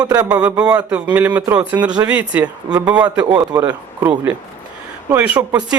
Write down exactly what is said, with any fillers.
Треба вибивати в міліметровці нержавійці, вибивати отвори круглі. Ну і щоб постійно